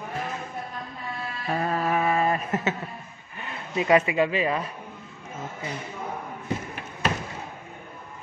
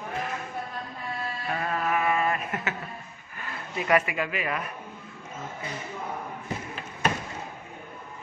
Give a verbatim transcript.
Ah, ini kasih gabi ya. Okay.